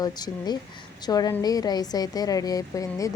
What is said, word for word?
వచ్చింది. చూడండి రైస్ అయితే రెడీ అయిపోయింది.